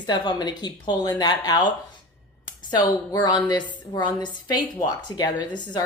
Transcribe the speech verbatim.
stuff. I'm going to keep pulling that out. So we're on this, we're on this faith walk together. This is our